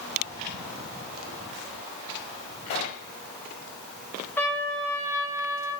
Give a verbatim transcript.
(no speech)